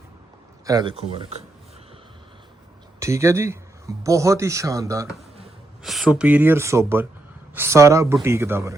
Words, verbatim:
ਇਹ ਦੇਖੋ ਵਰਕ, ਠੀਕ ਹੈ ਜੀ। ਬਹੁਤ ਹੀ ਸ਼ਾਨਦਾਰ ਸੁਪੀਰੀਅਰ ਸੋਬਰ ਸਾਰਾ ਬੁਟੀਕ ਦਾ ਵਰਕ।